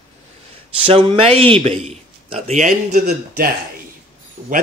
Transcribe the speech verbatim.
So maybe at the end of the day,